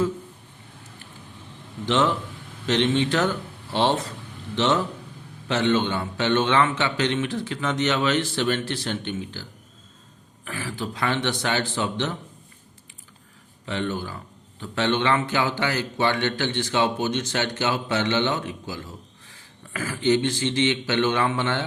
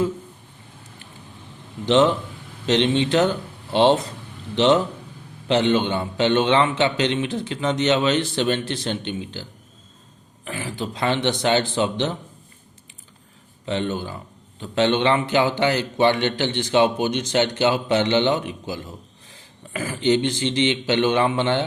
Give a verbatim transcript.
the perimeter of the parallelogram. Parallelogram का perimeter कितना दिया हुआ है? Seventy centimetre. तो find the sides of the parallelogram. तो पैरेललोग्राम क्या होता है? एक क्वाड्रिलेटरल जिसका अपोजिट साइड क्या हो? पैरेलल और इक्वल हो। ए बी सी डी एक पैरेललोग्राम बनाया।